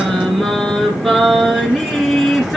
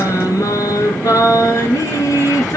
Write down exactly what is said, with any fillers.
ma pa ni